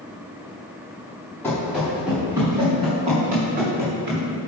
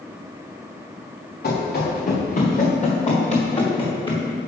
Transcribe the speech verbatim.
(no speech)